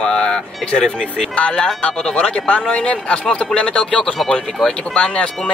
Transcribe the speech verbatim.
εξερευνηθεί. Αλλά από το βορρά και πάνω είναι, ας πούμε, αυτό που λέμε το πιο κοσμοπολιτικό. Εκεί που πάνε, ας πούμε,